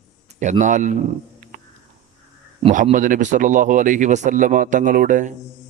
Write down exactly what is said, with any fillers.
എന്നാൽ മുഹമ്മദ് നബി സല്ലല്ലാഹു അലൈഹി വസല്ലമ തങ്ങളുടെ